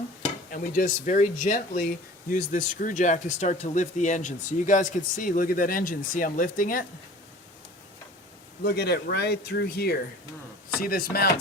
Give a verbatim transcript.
and we just very gently use this screw jack to start to lift the engine. So you guys can see, look at that engine. See, I'm lifting it? Look at it right through here. See this mount?